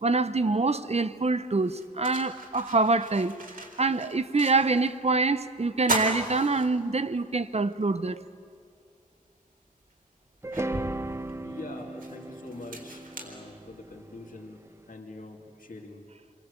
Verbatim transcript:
one of the most helpful tools uh, of our time. And if you have any points, you can add it on, and then you can conclude that. Yeah, thank you so much uh, for the conclusion and you know sharing